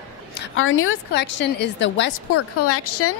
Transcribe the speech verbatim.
Our newest collection is the Westport collection.